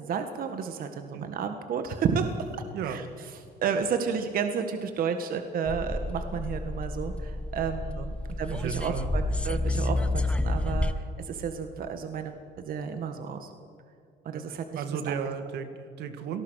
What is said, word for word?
Salz drauf und das ist halt dann so mein Abendbrot. Ja. Ähm, ist natürlich ganz so typisch deutsch, äh, macht man hier nun mal so. Ähm, Ja. und damit bin ich auch aufgewachsen, bin ich auch aufgewachsen, aber es ist ja so, also meine sieht ja immer so aus. Und das ist halt nicht Also das der der der Grund